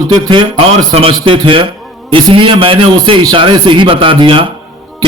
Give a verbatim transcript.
बोलते थे और समझते थे, इसलिए मैंने उसे इशारे से ही बता दिया